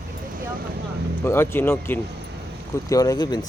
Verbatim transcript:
เบิ่งเอากินเอากินก๋วยเตี๋ยวอะไรก็เป็น